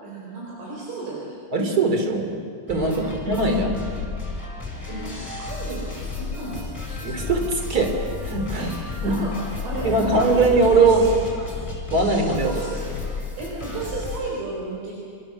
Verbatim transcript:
うん、なんかありそうだよね。ありそうでしょ？でもなんか聞かないじゃん。でも北海道ってそんなのあるの？嘘つけ。なんかあれ今完全に俺を罠にはめようとしてる。え、私最後の日記